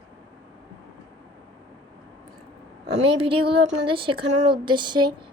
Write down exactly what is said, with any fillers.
আমি এই ভিডিওগুলো আপনাদের শেখানোর উদ্দেশ্যেই